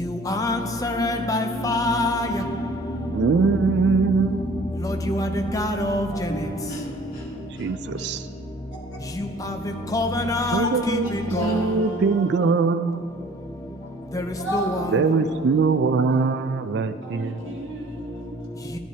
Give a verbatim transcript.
You answered by fire. Mm. Lord, you are the God of Janet. Jesus. You are the covenant keeping God. Keeping God. There is no one. There is no one like you.